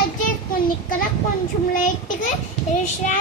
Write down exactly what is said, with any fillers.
చేసుకుని ఇక్కడ కొంచెం లైట్గా